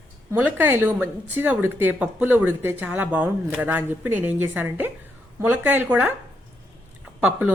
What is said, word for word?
ములక్కాయలు మంచిగా ఉడికితే, పప్పులో ఉడికితే చాలా బాగుంటుంది కదా అని చెప్పి నేను ఏం చేశానంటే ములక్కాయలు కూడా పప్పులో